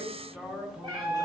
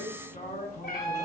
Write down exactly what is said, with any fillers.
Start